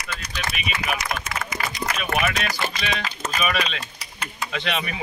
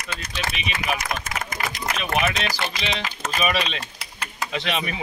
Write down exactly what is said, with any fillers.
शकता तितले बेगीन घालपाक वाडे सगळे उजवाडले अशें आमी